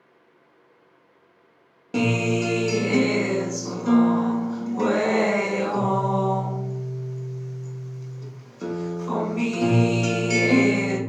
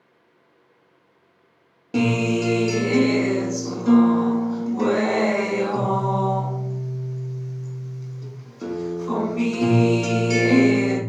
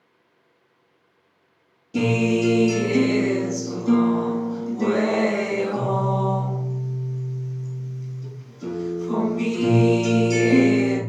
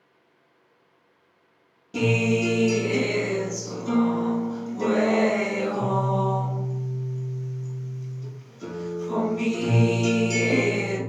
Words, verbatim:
Is a long way home for me.